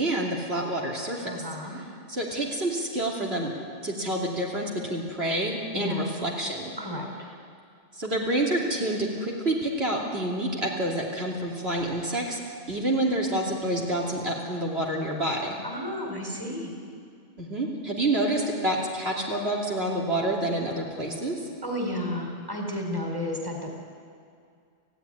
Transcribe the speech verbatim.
and the flat water surface. Uh-huh. So it takes some skill for them to tell the difference between prey and reflection. Correct. So their brains are tuned to quickly pick out the unique echoes that come from flying insects, even when there's lots of noise bouncing up from the water nearby. Oh, I see. Mm-hmm. Have you noticed if bats catch more bugs around the water than in other places? Oh yeah, I did notice that the